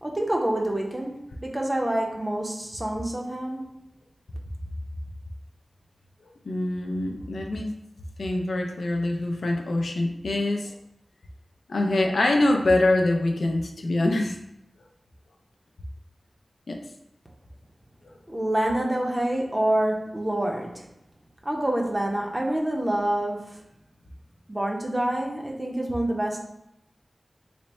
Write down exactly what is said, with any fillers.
I think I'll go with The Weeknd because I like most songs of him. Mm, let me think very clearly who Frank Ocean is. Okay, I know better The Weeknd, to be honest. Yes. Lana Del Rey or Lorde? I'll go with Lana. I really love Born to Die. I think is one of the best